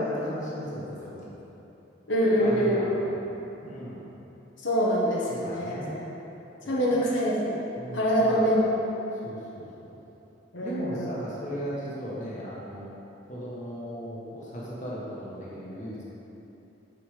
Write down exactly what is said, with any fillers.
と話しますんですよ。うんうんうん。相手が。うん。そうなんですよだからね。ね。それめんどくさいですね。めんどく体のさい。面そうそうそう。でもうん。さ、それが実はね、あの、子供を授かることのできる唯一の